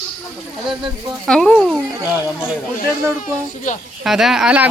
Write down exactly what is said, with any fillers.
അതാ അല്ല